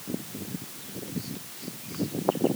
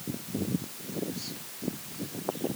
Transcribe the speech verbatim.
(no speech)